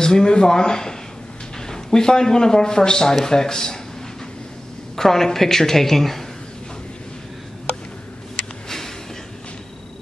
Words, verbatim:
As we move on, we find one of our first side effects, chronic picture taking.